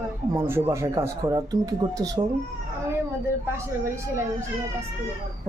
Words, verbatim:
মানুষের বাসায় কাজ করা। তুমি কি করতেছো? আমি আমাদের পাশের বাড়ি সেলাই মেশিনে কাজ করি।